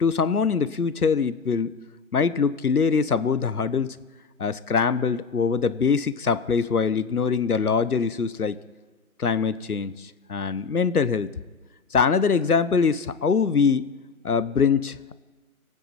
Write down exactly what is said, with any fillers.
To someone in the future, it will might look hilarious about the hurdles uh, scrambled over the basic supplies while ignoring the larger issues like climate change and mental health. So another example is how we uh, bridge